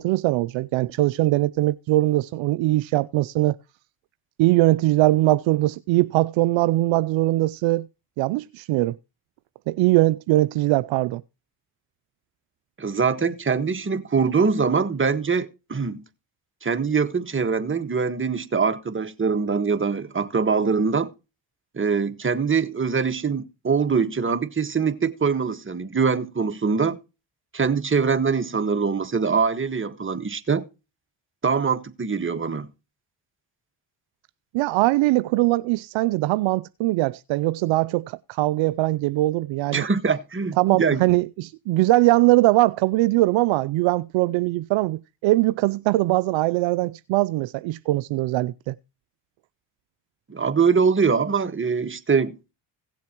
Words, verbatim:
artırırsan olacak. Yani çalışanı denetlemek zorundasın. Onun iyi iş yapmasını, iyi yöneticiler bulmak zorundasın. İyi patronlar bulmak zorundasın. Yanlış mı düşünüyorum? İyi yönet yöneticiler pardon. Zaten kendi işini kurduğun zaman bence kendi yakın çevrenden, güvendiğin işte arkadaşlarından ya da akrabalarından e, kendi özel işin olduğu için abi kesinlikle koymalısın. Yani güven konusunda kendi çevrenden insanların olması ya da aileyle yapılan işte daha mantıklı geliyor bana. Ya aileyle kurulan iş sence daha mantıklı mı gerçekten? Yoksa daha çok kavgaya falan gebe olur mu? Yani tamam yani, hani güzel yanları da var kabul ediyorum ama güven problemi gibi falan. En büyük kazıklar da bazen ailelerden çıkmaz mı mesela iş konusunda özellikle? Abi öyle oluyor ama e, işte